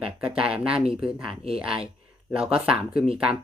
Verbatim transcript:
แบบกระจายอำนาจมีพื้นฐาน เอ ไอ แล้วก็สามคือมีการ